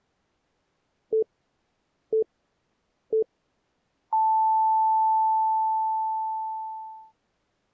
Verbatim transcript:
(no speech)